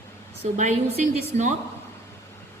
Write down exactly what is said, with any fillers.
So by using this knob,